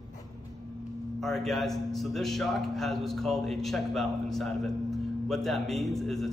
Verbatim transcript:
All right guys, so this shock has what's called a check valve inside of it. What that means is it's